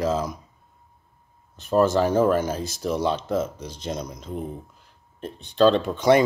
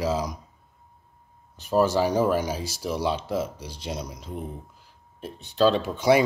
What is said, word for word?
Um, as far as I know right now, he's still locked up, this gentleman who started proclaiming